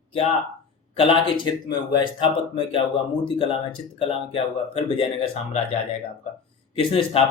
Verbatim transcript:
क्या कला के क्षेत्र में हुआ, स्थापत्य में क्या हुआ, मूर्ति कला में, चित्रकला में क्या हुआ, फिर विजयनगर साम्राज्य आ जाएगा आपका। किसने स्थापित